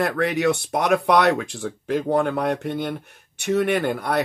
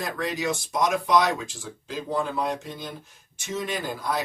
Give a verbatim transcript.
Radio, Spotify, which is a big one in my opinion, TuneIn, and I